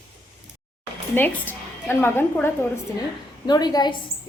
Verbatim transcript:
Next ನನ್ನ ಮಗನ ಕೂಡ ತೋರಿಸ್ತೀನಿ ನೋಡಿ ಗೈಸ್.